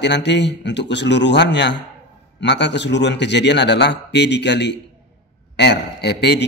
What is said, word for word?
nanti untuk keseluruhannya, maka keseluruhan kejadian adalah P dikali R, eh P